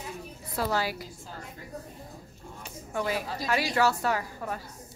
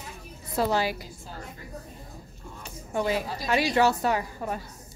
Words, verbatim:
So like, oh wait, how do you draw a star? Hold on.